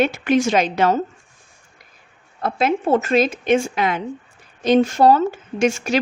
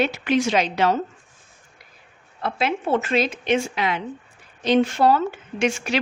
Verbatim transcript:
Please write down. A pen portrait is an informed description